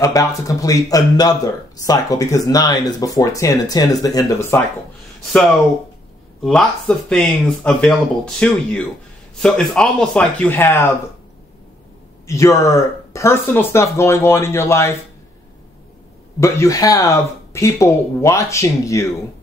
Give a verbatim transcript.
about to complete another cycle because nine is before ten and ten is the end of a cycle. So lots of things available to you. So it's almost like you have your personal stuff going on in your life, but you have people watching you